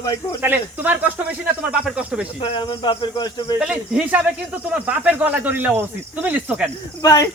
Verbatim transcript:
তাহলে তোমার কষ্ট বেশি না তোমার বাপের কষ্ট বেশি? ভাই আমার বাপের কষ্ট বেশি। তাহলে হিসাবে কিন্তু তোমার বাপের গলায় দড়ি নেওয়া উচিত। তুমি লিখছো কেন ভাই?